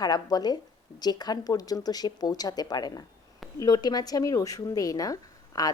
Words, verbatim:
খারাপ বলে, যেখান পর্যন্ত সে পৌঁছাতে পারে না। লোটে মাছে আমি রসুন দিই না,